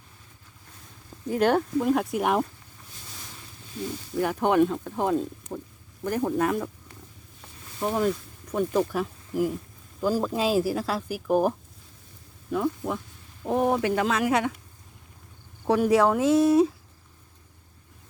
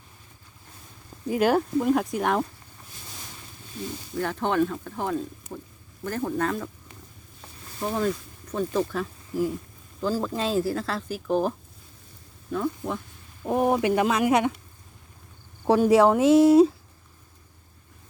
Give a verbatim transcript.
นี่เด้อเบิ้งผักสีลาวเวลาทอดเขาก็ทอดไม่ได้หดน้ำหรอกเพราะว่ามันฝนตกค่ะนี่ต้นบักไงสินะคะซีโก้เนาะว่าโอ้เป็นตะมันค่ะคนเดียวนี่